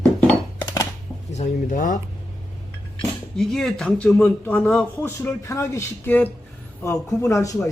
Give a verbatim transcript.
이상입니다. 이게 장점은 또 하나 호스를 편하게 쉽게 어, 구분할 수가 있습니다.